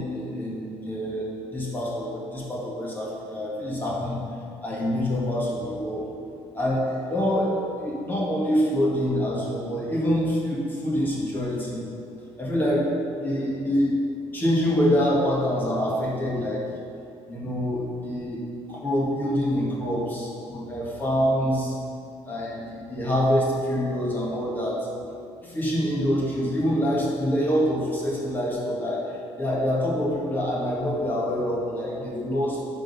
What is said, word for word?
the, this part of this part of West Africa. If it is happening at a major parts of the world, and not not only flooding as well, but even food, food insecurity. I feel like the the changing weather patterns are affected, like you know the crop yielding in crops, uh, farms, and the harvest periods and all that. Fishing industries, even livestock, the health of certain livestock. Like, there, are- there are a couple of people that I might not be aware of, like they've lost